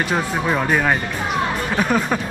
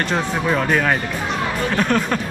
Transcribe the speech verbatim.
就是会有恋爱的感觉。